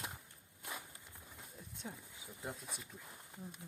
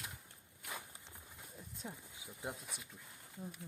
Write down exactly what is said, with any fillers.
Так, все, п'ятий цвітуть. Угу.